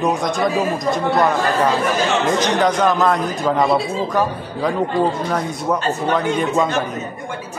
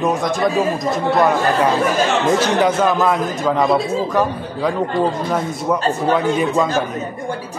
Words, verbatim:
Ndoza kibadde omuntu kimutwala Kaganga naye kindaza amaanyi nti bano abavubuka ne balina okuvunaanyizibwa okulwanirira eggwanga lino.